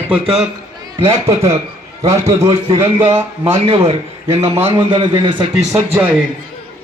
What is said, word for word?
पथक, फ्लॅग पथक, राष्ट्रध्वज, तिरंगा, मान्यवर यांना मानवंदना देण्यासाठी सज्ज आहे।